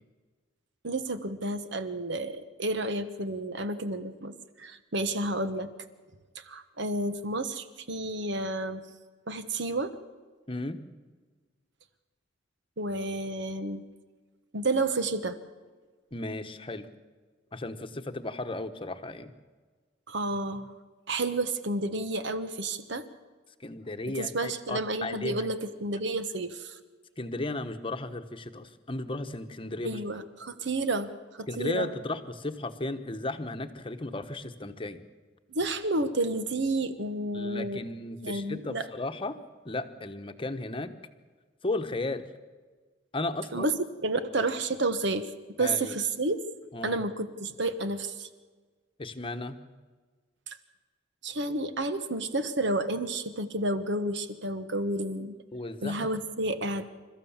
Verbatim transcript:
لسه كنت هسأل ايه رأيك في الأماكن اللي في مصر. ماشي، هقول لك. آه، في مصر في آه، واحد سيوة. امم و ده لو في شتاء. ماشي، حلو. عشان في الصيف هتبقى حر قوي بصراحة يعني. اه، حلوة اسكندرية قوي في الشتاء. ما اسكندرية تسمعش كلام اسقط أي حد يقول لك عليها. اسكندرية صيف. اسكندرية انا مش بروحها غير في الشتاء اصلا، انا مش بروح اسكندرية في الشتاء. أيوة، خطيرة اسكندرية خطيرة. تطرح في الصيف حرفيا، الزحمة هناك تخليكي ما تعرفيش تستمتعي. زحمة وتلزيق و لكن في يعني الشتاء لا. بصراحة لا، المكان هناك فوق الخيال. انا اصلا بص، جربت أروح شتاء وصيف بس في ايوه. الصيف أنا اه. ما كنتش طايقة نفسي. اشمعنى؟ يعني عارف، مش نفس روقان الشتا كده وجو الشتا وجو ال- الهوا والزحمة. الساقع.